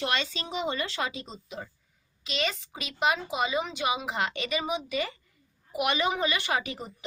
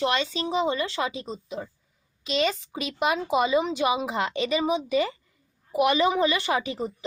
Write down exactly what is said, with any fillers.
জয়সিংহ হলো সঠিক উত্তর। কেস, কৃপান, কলম, জঙ্ঘা এদের মধ্যে কলম হলো সঠিক উত্তর।